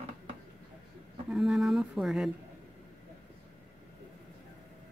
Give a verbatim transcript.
and then on the forehead.